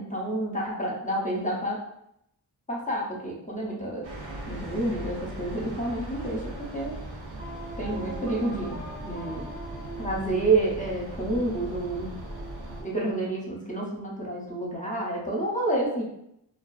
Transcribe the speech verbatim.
Então dá pra, talvez dá pra passar, porque quando é muita dúvida, essas coisas, ele realmente não deixa, porque tem muito perigo de, de trazer é, fungos ou micro-organismos que não são naturais do lugar, é todo um rolê, assim.